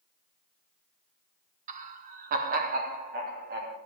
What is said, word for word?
(no speech)